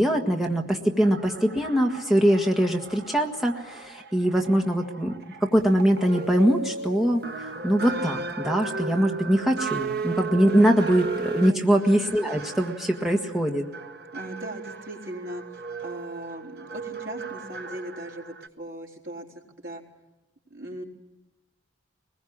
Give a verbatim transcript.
делать, наверное, постепенно-постепенно, все реже-реже встречаться. И, возможно, вот в какой-то момент они поймут, что, ну, вот так, да, что я, может быть, не хочу. Ну, как бы не, не надо будет э, ничего объяснять, что вообще происходит. А, Да, действительно, ам, очень часто, на самом деле, даже вот в ситуациях, когда м,